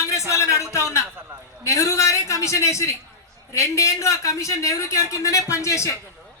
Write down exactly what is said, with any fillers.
కాంగ్రెస్ వాళ్ళని అడుగుతా ఉన్నా, నెహ్రూ గారే కమిషన్ వేసిరి, రెండేళ్లు ఆ కమిషన్ నెహ్రూ గారి కిందనే పనిచేసే